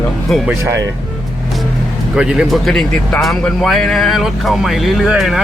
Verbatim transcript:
ไม่ใช่ก็อย่าลืมกดกระดิ่งติดตามกันไว้นะฮะรถเข้าใหม่เรื่อยๆนะ